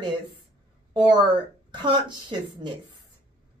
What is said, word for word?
or consciousness.